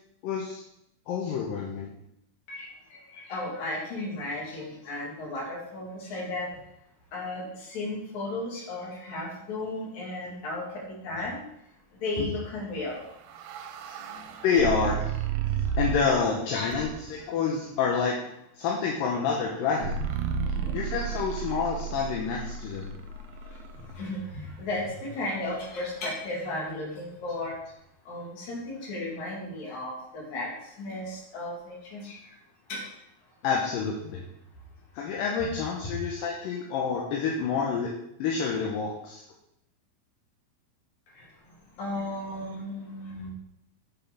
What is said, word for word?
was overwhelming. Oh, I can imagine. And the waterfalls, I bet. I've seen photos of Half Dome and El Capitan. They look unreal. They are. And the giant sequoias are like something from another planet. You feel so small standing next to them. That's the kind of perspective I'm looking for. Um, something to remind me of the vastness of nature. Absolutely. Have you ever done serious cycling or is it more li- leisurely walks? Um,